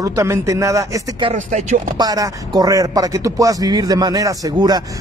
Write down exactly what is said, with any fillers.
absolutamente nada. Este carro está hecho para correr, para que tú puedas vivir de manera segura.